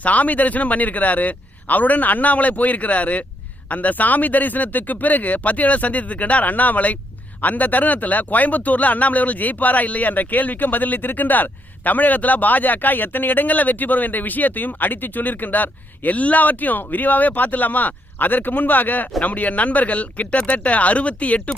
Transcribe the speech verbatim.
சாமி தரிசனம் பண்ணியிருக்கிறாரு. அவருடன் அண்ணாமலை போயிருக்கிறாரு. அந்த சாமி தரிசனத்துக்கு பிறகு பத்திரிகையாளரை சந்தித்திருக்கின்றார் அண்ணாமலை. அந்த தருணத்தில் கோயம்புத்தூரில் அண்ணாமலை அவர்கள் ஜெயிப்பாரா இல்லையா என்ற கேள்விக்கும் பதிலளித்திருக்கின்றார். தமிழகத்தில் பாஜக எத்தனை இடங்களில் வெற்றி பெறும் என்ற விஷயத்தையும் அடித்து சொல்லியிருக்கின்றார். எல்லாவற்றையும் விரிவாகவே பார்த்துலாமா? அதற்கு முன்பாக நம்முடைய நண்பர்கள் கிட்டத்தட்ட அறுபத்தி எட்டு